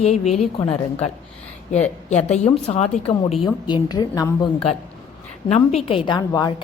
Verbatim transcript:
வெளிக்கொணருங்கள். எதையும் சாதிக்க முடியும் என்று நம்புங்கள். நம்பிக்கைதான் வாழ்க்கை.